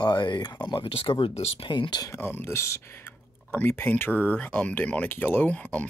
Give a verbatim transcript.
I um, I've discovered this paint, um, this Army Painter um, Daemonic Yellow um,